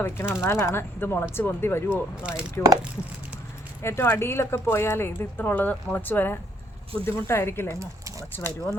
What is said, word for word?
വെക്കണം, എന്നാലാണ് ഇത് മുളച്ച് പൊന്തി വരുമോ ആയിരിക്കുമോ. ഏറ്റവും അടിയിലൊക്കെ പോയാലേ ഇത് ഇത്ര ഉള്ളത് മുളച്ച് വരാൻ ബുദ്ധിമുട്ടായിരിക്കില്ലേ, മുളച്ച് വരുമോ.